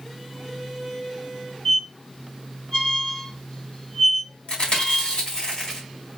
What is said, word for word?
(no speech)